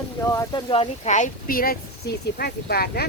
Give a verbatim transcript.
ต้นยอต้นยอนี่ขายปีละสี่สิบห้าสิบบาทนะ